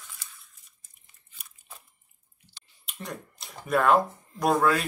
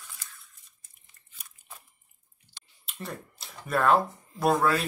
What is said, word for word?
Okay, now we're ready